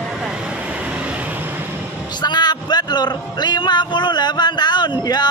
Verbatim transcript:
Setengah abad lur, lima puluh delapan tahun ya.